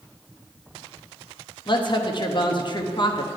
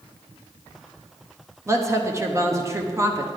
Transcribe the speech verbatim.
Let's hope that your bones are true prophet.